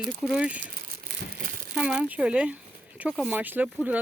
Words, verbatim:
elli kuruş. Hemen şöyle çok amaçlı pudra